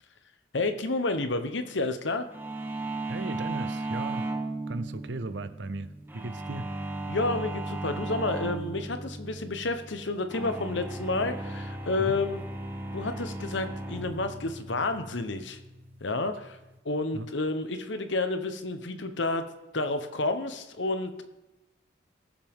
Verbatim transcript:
Hey Timo, mein Lieber, wie geht's dir? Alles klar? Hey Dennis, ja, ganz okay soweit bei mir. Wie geht's dir? Ja, mir geht's super. Du sag mal, ähm, mich hat das ein bisschen beschäftigt, unser Thema vom letzten Mal. Ähm, du hattest gesagt, Elon Musk ist wahnsinnig. Ja? Und Ja. ähm, ich würde gerne wissen, wie du da darauf kommst und